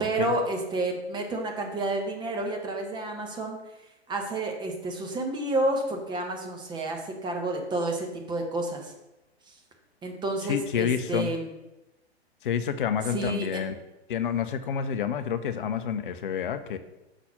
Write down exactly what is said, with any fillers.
pero este, mete una cantidad de dinero y a través de Amazon hace este, sus envíos, porque Amazon se hace cargo de todo ese tipo de cosas. Entonces, sí, sí he visto. Este, sí he visto que Amazon sí, también eh, tiene, no, no sé cómo se llama, creo que es Amazon F B A, que